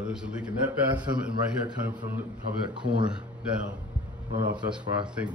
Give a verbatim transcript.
There's a leak in that bathroom, and right here coming from probably that corner down. I don't know if that's where I think